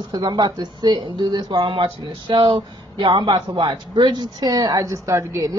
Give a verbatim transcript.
because I'm about to sit and do this while I'm watching the show. Y'all, I'm about to watch Bridgerton. I just started getting